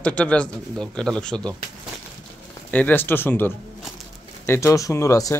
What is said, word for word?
একটা ব্যাস দাও, ক্যাটালগ শো দাও। এই ড্রেসটাও সুন্দর, এটাও সুন্দর আছে।